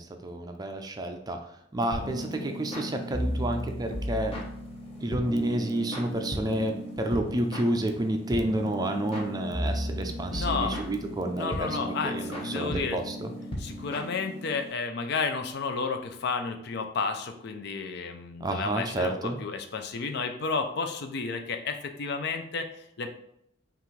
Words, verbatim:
È stata una bella scelta, ma pensate che questo sia accaduto anche perché i londinesi sono persone per lo più chiuse, quindi tendono a non eh, essere espansivi No, subito con no, le no, no, persone che anzi, non sono devo del dire, posto? sicuramente eh, magari non sono loro che fanno il primo passo, quindi mm, Ah, dobbiamo ah, essere un po' certo. più espansivi noi, però posso dire che effettivamente le